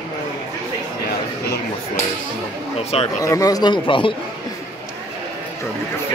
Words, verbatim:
Yeah, a little more flares. Oh, sorry about that. Oh, no, it's no problem. Trying to get the